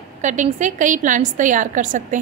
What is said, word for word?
Cutting से कई plants तैयार कर सकते हैं।